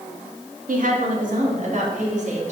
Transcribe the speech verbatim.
He had one of his own about Katie's age.